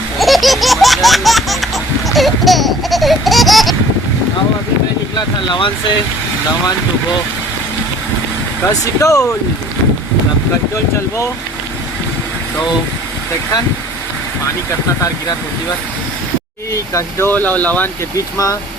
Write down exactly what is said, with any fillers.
आओ अभी मैं निकला था लवन से, लवन टू गो कसिटोल। अब कसिटोल चलबो तो देखा पानी कितना तार गिरा होती बस कसिटोल और लवन के बीच में